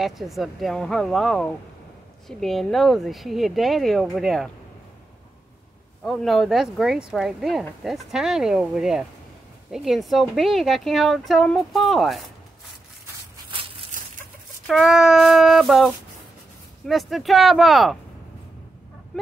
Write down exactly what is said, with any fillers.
Patches up there on her log. She being nosy. She hear Daddy over there. Oh no, that's Grace right there. That's Tiny over there. They getting so big I can't hardly tell them apart. Trouble, Mister Trouble.